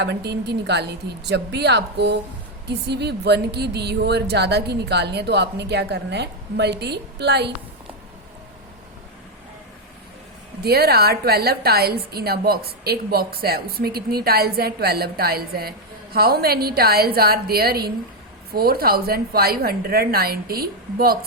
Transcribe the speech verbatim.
Seventeen की निकालनी थी। जब भी आपको किसी भी वन की दी हो और ज्यादा की निकालनी है तो आपने क्या करना है, multiply. There are twelve tiles in a box, एक बॉक्स है उसमें कितनी टाइल्स हैं, ट्वेल्व टाइल्स हैं। How many tiles are there in four thousand five hundred ninety box,